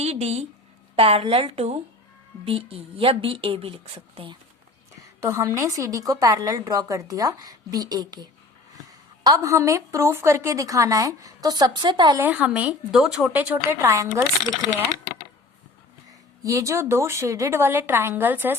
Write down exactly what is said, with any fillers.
C D parallel to B E या B ए भी लिख सकते हैं। तो हमने सी डी को पैरेलल ड्रॉ कर दिया बी ए के। अब हमें प्रूफ करके दिखाना है। तो सबसे पहले हमें दो छोटे छोटे ट्रायंगल्स दिख रहे हैं। ये जो दो शेडेड वाले ट्रायंगल्स है